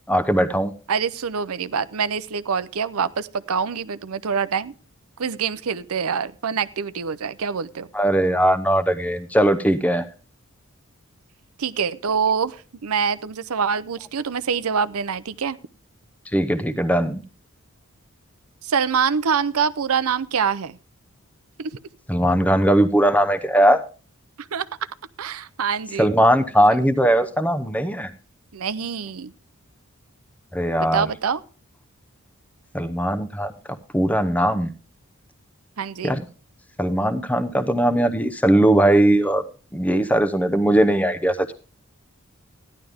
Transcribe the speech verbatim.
आके बैठा हूँ। अरे सुनो मेरी बात, मैंने इसलिए कॉल किया, वापस पकाऊंगी मैं तुम्हें थोड़ा टाइम। क्विज गेम्स खेलते हैं यार, फन एक्टिविटी हो जाए, क्या बोलते हो? अरे यार नॉट अगेन, चलो ठीक है। ठीक है तो मैं तुमसे सवाल पूछती हूँ, तुम्हें सही जवाब देना है, ठीक है? ठीक है ठीक है, डन। सलमान खान का पूरा नाम क्या है? सलमान खान का भी पूरा नाम है क्या यार? हाँ जी। सलमान खान ही तो है, उसका नाम नहीं है? नहीं। अरे बताओ यार, बताओ। सलमान खान का पूरा नाम। हाँ जी। यार सलमान खान का तो नाम यार यही सल्लू भाई और यही सारे सुने थे, मुझे नहीं आइडिया सच।